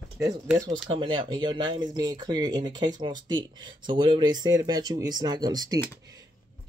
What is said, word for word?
That's, that's what's coming out. And your name is being cleared and the case won't stick. So whatever they said about you, it's not going to stick.